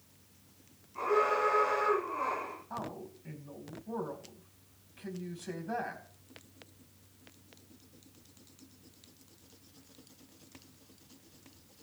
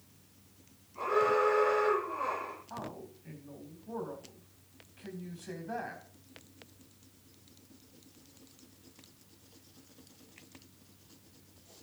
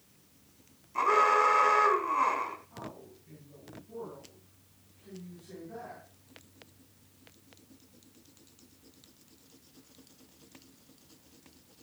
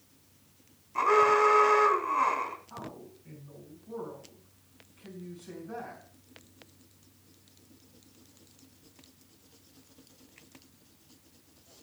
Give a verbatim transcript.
How in the world can you say that?